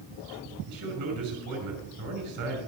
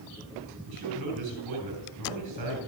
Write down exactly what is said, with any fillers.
She was a real disappointment. I'm really excited.